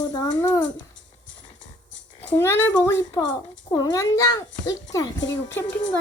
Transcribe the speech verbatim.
나는 공연을 보고 싶어. 공연장, 의자, 그리고 캠핑장.